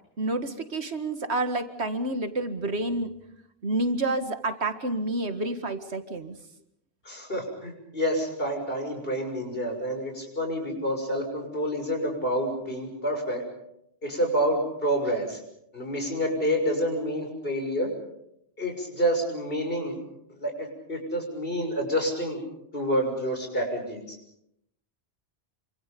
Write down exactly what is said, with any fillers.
Notifications are like tiny little brain ninjas attacking me every five seconds. Yes, tiny, tiny brain ninjas. And it's funny because self-control isn't about being perfect. It's about progress. Missing a day doesn't mean failure. It's just meaning, like it, it just mean adjusting toward your strategies.